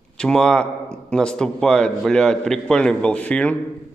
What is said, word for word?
Тьма наступает, блядь, прикольный был фильм.